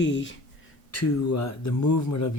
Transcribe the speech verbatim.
to uh, the movement of